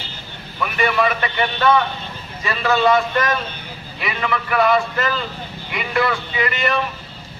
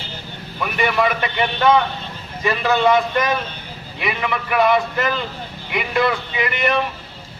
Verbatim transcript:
ಮುಂದೆ ಮಾಡತಕ್ಕಂಥ general hostel, ಹೆಣ್ಣು ಮಕ್ಕಳ ಹಾಸ್ಟೆಲ್, ಇಂಡೋರ್ ಸ್ಟೇಡಿಯಂ,